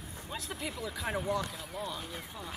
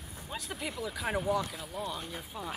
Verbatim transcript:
Once the people are kind of walking along, you're fine.